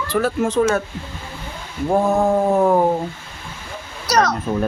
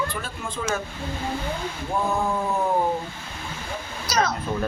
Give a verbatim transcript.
Sulat mo, sulat. Wow. Ano sulat?